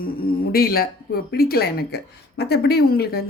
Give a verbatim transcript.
முடியல, பிடிக்கல எனக்கு. மற்றபடி உங்களுக்கு வந்து